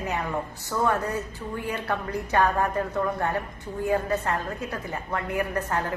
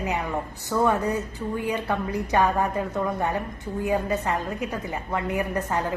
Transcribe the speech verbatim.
തന്നെയാണല്ലോ. സോ അത് two year complete ആകാത്തിടത്തോളം കാലം ടു ഇയറിന്റെ സാലറി കിട്ടത്തില്ല, വൺ ഇയറിന്റെ സാലറി